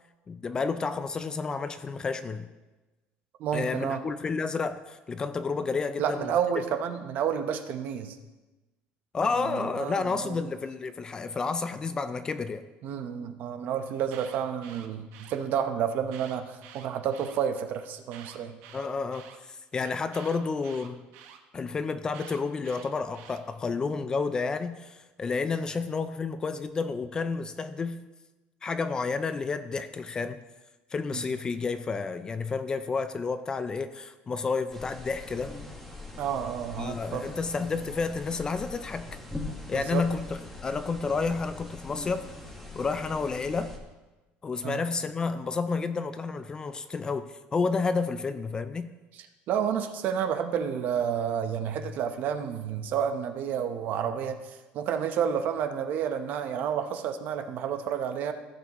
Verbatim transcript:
ده بقاله بتاع خمستاشر سنه ما عملش فيلم خايش منه. آه، ممكن من اول اه. الفيل الازرق اللي كان تجربه جريئه لا، من جدا اول اعتقد. كمان، من اول الباشا تلميذ. اه آه، آه، لا انا اقصد اللي في ال- في الح- في العصر الحديث بعد ما كبر يعني. امم آه، من اول الفيل الازرق فعلا. الفيلم ده واحد من الافلام اللي انا ممكن احطها توب فايف في تاريخ السينما المصريه. اه اه اه يعني حتى برضو الفيلم بتاع بيت الروبي اللي يعتبر أق- اقلهم جودة يعني، لان انا شايف ان هو فيلم كويس جدا وكان مستهدف حاجة معينة اللي هي الضحك الخام. فيلم مم. صيفي جاي في، يعني فاهم، جاي في وقت اللي هو بتاع الايه، مصايف بتاع الضحك ده. اه اه اه آه، انت بالظبط. استهدفت فئة الناس اللي عايزة تضحك. يعني انا بالظبط. كنت انا كنت رايح انا كنت في مصيف، ورايح انا والعيلة، وسمعناه في اه. السينما، انبسطنا جدا وطلعنا من الفيلم مبسوطين قوي. هو ده هدف الفيلم، فاهمني؟ لا، وانا شخصيا انا بحب ال يعني حته الافلام سواء اجنبيه او عربيه. ممكن اميل شويه للافلام الاجنبيه لانها، يعني انا ما بحفظش اسماء لكن بحب اتفرج عليها.